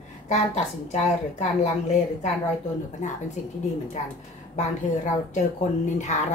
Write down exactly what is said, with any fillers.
การตัดสินใจหรือการลังเลหรือการลอยตัวเหนือปัญหาเป็นสิ่งที่ดีเหมือนกันบางทีเราเจอคนนินทา